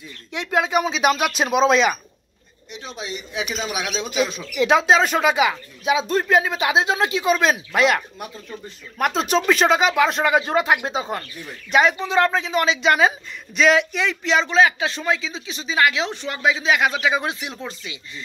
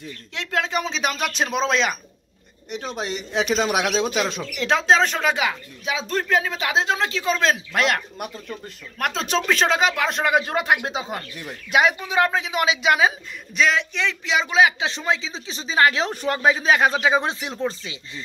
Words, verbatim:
এই পেয়ারা কেমন কি দাম যাচ্ছেন বড় ভাইয়া? এটাও ভাই একই দাম রাখা যাবে তেরোশো। এটাও তেরোশো টাকা। যারা দুই পেয়ার নেবে তাদের জন্য কি করবেন ভাইয়া? মাত্র চব্বিশশো। মাত্র চব্বিশশো টাকা, বারোশো টাকা জোড়া থাকবে তখন। যাই হোক বন্ধুরা, আপনারা কিন্তু অনেক জানেন যে এই পেয়ারগুলো একটা সময় কিন্তু কিছুদিন আগেও সোহাগ ভাই কিন্তু এক হাজার টাকা করে সেল করছে।